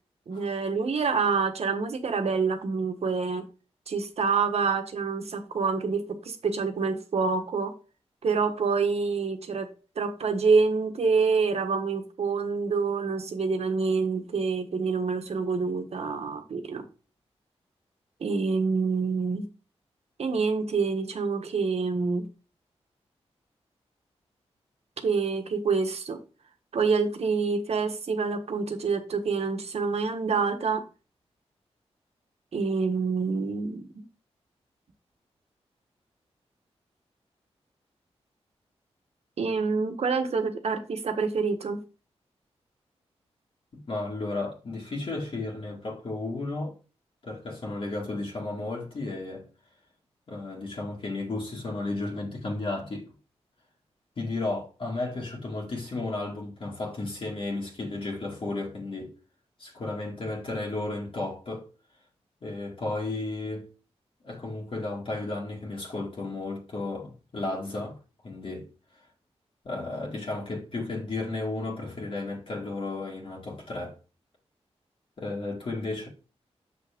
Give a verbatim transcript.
Eh, lui era, cioè la musica era bella comunque, ci stava, c'erano un sacco anche di effetti speciali come il fuoco, però poi c'era troppa gente, eravamo in fondo, non si vedeva niente, quindi non me lo sono goduta pieno. E, e niente, diciamo che, che, che questo. Poi altri festival, appunto, ti ho detto che non ci sono mai andata. E, e qual è il tuo artista preferito? Ma allora, difficile sceglierne proprio uno perché sono legato, diciamo, a molti e eh, diciamo che i miei gusti sono leggermente cambiati. Ti dirò, a me è piaciuto moltissimo un album che hanno fatto insieme Mischia e Jeff La Furia, quindi sicuramente metterei loro in top. E poi è comunque da un paio d'anni che mi ascolto molto Lazza, quindi eh, diciamo che più che dirne uno preferirei mettere loro in una top tre. Eh, tu invece?